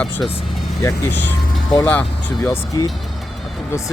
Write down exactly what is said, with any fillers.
przez jakieś pola czy wioski, a to dosyć